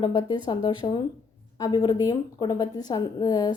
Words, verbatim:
കുടുംബത്തിൽ സന്തോഷവും അഭിവൃദ്ധിയും കുടുംബത്തിൽ